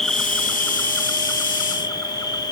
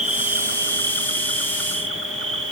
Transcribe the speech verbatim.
(no speech)